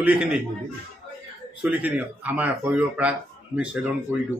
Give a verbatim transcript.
চুলিখিনি চুলিখিনি আমাৰ শৰীৰৰ পৰা আমি ছেদন কৰি দিওঁ।